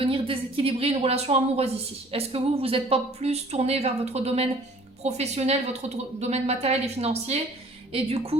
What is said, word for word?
venir déséquilibrer une relation amoureuse ici. Est-ce que vous, vous n'êtes pas plus tourné vers votre domaine professionnel, votre domaine matériel et financier, et du coup,